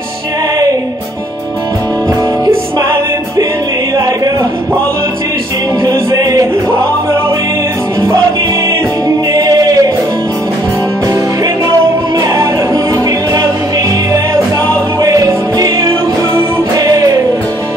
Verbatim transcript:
Shame. He's smiling thinly like a politician, cause they all know his fucking name. And no matter who can love me, there's always you who cares.